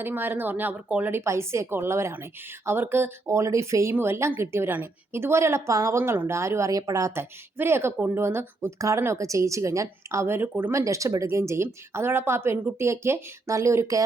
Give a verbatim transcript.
എന്ന് പറഞ്ഞാൽ അവർക്ക് ഓൾറെഡി പൈസയൊക്കെ ഉള്ളവരാണ്, അവർക്ക് ഓൾറെഡി ഫെയിമും എല്ലാം കിട്ടിയവരാണ്. ഇതുപോലെയുള്ള പാവങ്ങളുണ്ട് ആരും അറിയപ്പെടാത്ത, ഇവരെയൊക്കെ കൊണ്ടുവന്ന് ഉദ്ഘാടനമൊക്കെ ചെയ്യിച്ചു കഴിഞ്ഞാൽ അവർ കുടുംബം രക്ഷപ്പെടുകയും ചെയ്യും. അതോടൊപ്പം ആ പെൺകുട്ടിയൊക്കെ നല്ലൊരു കെയർ